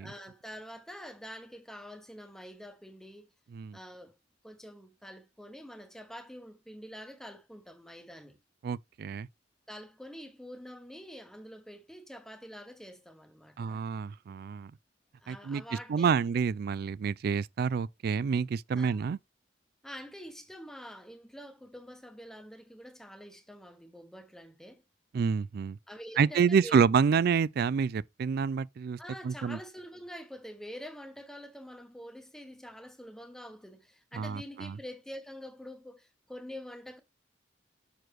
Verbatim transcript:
ఆ! తర్వాత దానికి కావాల్సిన మైదా పిండి హ్మ్. ఆహ్, కొంచెం కలుపుకొని మన చపాతీ పిండిలాగా కలుపుకుంటాం మైదాని. ఓకే. కలుపుకొని ఈ పూర్ణంని అందులో పెట్టి చపాతీలాగా చేస్తామనమాట. ఆహా! అయితే ఆహ్, వాటిని మీకిష్టమా అండి ఇది మళ్ళీ? మీరు చేస్తారు ఓకే. ఆ! మీకిష్టమేనా? ఆ! అంటే ఇష్టం మా ఇంట్లో కుటుంబ సభ్యులందరికీ గూడా చాలా ఇష్టం అవి బొబ్బట్లంటే. హుహు. అయితే అవేంటంటే ఇది వే సులభంగానే అయితయా? మీరు చెప్పిన దాన్ని బట్టి ఆ! చూస్తే కొంచెం చాలా సులభంగా అయిపోతాయి. వేరే వంటకాలతో మనం పోలిస్తే ఇది చాలా సులభంగా అవుతది. అంటే దీనికి ఆహా! ప్రత్యేకంగా ఇప్పుడు కొ కొన్ని వంటకాలు